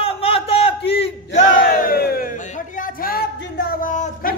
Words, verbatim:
माता की जय। खटिया छाप जिंदाबाद।